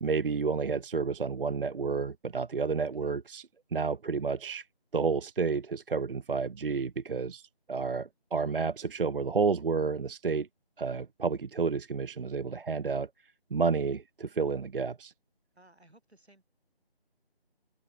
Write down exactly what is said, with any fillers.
maybe you only had service on one network, but not the other networks. Now pretty much the whole state is covered in five G because our our maps have shown where the holes were, and the state uh, Public Utilities Commission was able to hand out money to fill in the gaps. Uh, I hope the same.